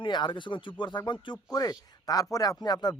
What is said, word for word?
নিয়ে আর কিছুক্ষণ চুপ করে থাকবেন। চুপ করে তারপরে আপনি আপনার